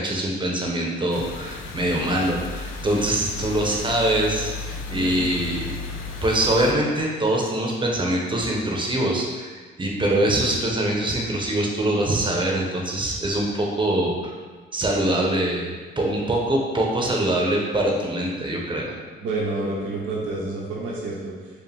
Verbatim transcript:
Es un pensamiento medio malo, entonces tú lo sabes y pues obviamente todos tenemos pensamientos intrusivos, y, pero esos pensamientos intrusivos tú los vas a saber, entonces es un poco saludable, un poco poco saludable para tu mente, yo creo. Bueno, lo que lo planteas de esa forma es cierto.